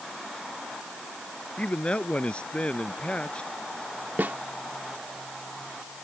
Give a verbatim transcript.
Even that one is thin and patched.